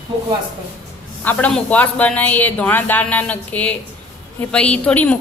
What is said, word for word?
મુખવાસ પર આપણે મુખવાસ બનાવીએ, ધોણા દાળના નખે એ પછી થોડી